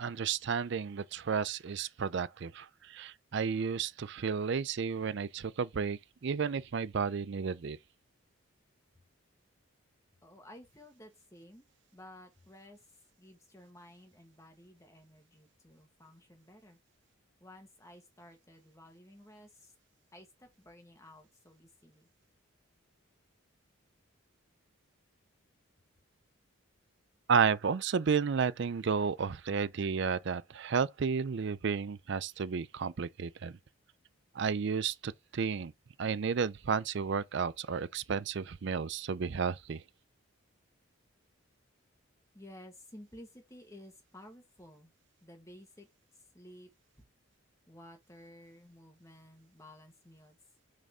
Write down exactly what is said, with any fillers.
Understanding that rest is productive. I used to feel lazy when I took a break, even if my body needed it. Oh, I feel that same, but rest gives your mind and body the energy to function better. Once I started valuing rest, I stopped burning out so easily. I've also been letting go of the idea that healthy living has to be complicated. I used to think I needed fancy workouts or expensive meals to be healthy. Yes, simplicity is powerful. The basic sleep, water, movement, balanced meals.